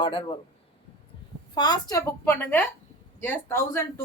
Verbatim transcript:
Order வரும். ஃபாஸ்ட்டாக book பண்ணுங்கள். Just thousand two